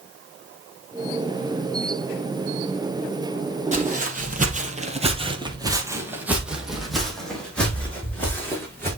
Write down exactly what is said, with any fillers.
(no speech)